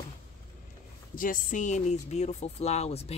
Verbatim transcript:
just seeing these beautiful flowers back